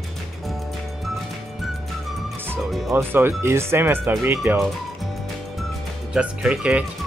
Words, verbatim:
So it also is same as the video. You just click it